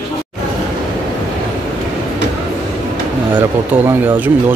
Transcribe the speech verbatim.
Aeroportta olan bir yolcum.